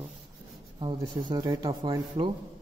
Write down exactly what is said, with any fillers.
Now this is the rate of oil flow.